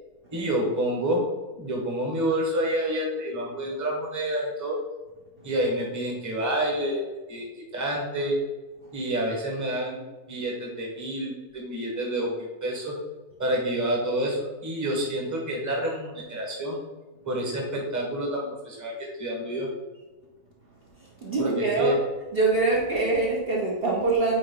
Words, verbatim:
Y yo pongo, yo pongo mi bolso ahí abierto y van poniendo las monedas y todo, y ahí me piden que baile, me piden que cante, y a veces me dan billetes de mil, de billetes de dos mil pesos para que yo haga todo eso. Y yo siento que es la remuneración por ese espectáculo tan profesional que estoy dando yo. Yo creo, yo creo que, que se están burlando